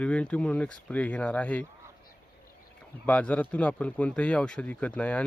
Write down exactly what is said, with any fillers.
Preventive म्हणून एक spray घेणार आहे. बाजारातून आपण कोणतंही औषध विकत नाही आणि